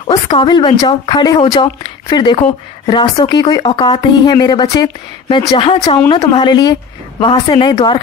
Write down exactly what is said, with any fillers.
उस काबिल बन जाओ, खड़े हो जाओ। फिर देखो, रास्तों की कोई औकात नहीं है मेरे बच्चे। मैं जहाँ चाहूँ ना तुम्हारे लिए वहाँ से नए द्वार